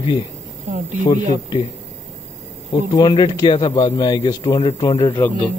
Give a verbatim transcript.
Four fifty वो two hundred किया था बाद में, I guess two hundred two hundred रख दो।